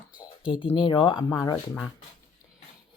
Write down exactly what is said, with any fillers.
ကဲဒီနေ့တော့အမတော့ဒီမှာ